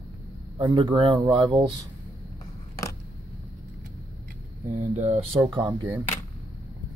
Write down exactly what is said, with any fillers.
Underground Rivals and uh, SOCOM game.